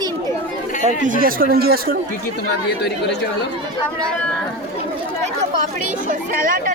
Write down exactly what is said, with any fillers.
আর কি জিজ্ঞেস করবেন জিজ্ঞেস করুন কি কি তোমরা দিয়ে তৈরি করেছো হলো আমরা এই তো পাপড়ি স্যালাড